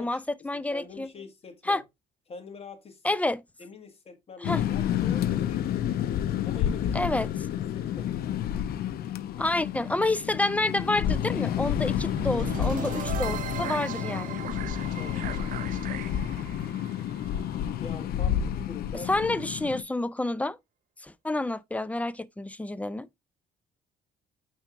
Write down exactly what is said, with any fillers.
temas etmen gerekiyor. Kendimi şey hissetmem. Heh. Kendimi rahat hissetmem. Evet. Emin hissetmem. Evet. Aynen. Ama hissedenler de vardır değil mi? Onda iki de olsa, onda üç de olsa vardır yani. Sen ne düşünüyorsun bu konuda? Sen anlat biraz. Merak ettim düşüncelerini.